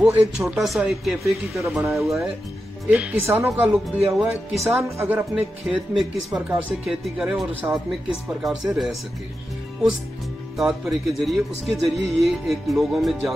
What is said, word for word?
वो एक छोटा सा एक कैफे की तरह बनाया हुआ है, एक किसानों का लुक दिया हुआ है। किसान अगर अपने खेत में किस प्रकार से खेती करे और साथ में किस प्रकार से रह सके, उस तात्पर्य के जरिए उसके जरिए ये एक लोगों में